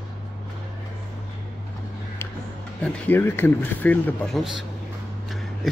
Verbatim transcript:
And here you can refill the bottles.